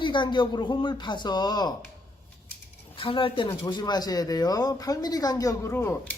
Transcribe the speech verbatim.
이 간격으로 홈을 파서 칼날 때는 조심하셔야 돼요. 팔 밀리미터 간격으로